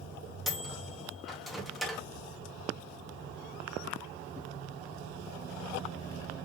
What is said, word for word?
(no speech)